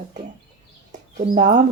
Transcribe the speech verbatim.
सकते हैं। तो नाम